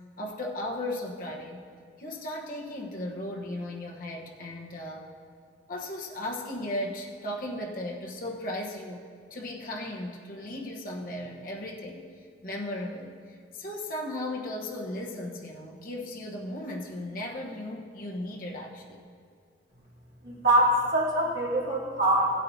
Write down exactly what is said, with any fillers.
After hours of driving, you start taking to the road, you know, in your head, and uh, also s- asking it, talking with it to surprise you, to be kind, to lead you somewhere, everything memorable. So somehow it also listens, you know, gives you the moments you never knew you needed actually. That's such a beautiful thought.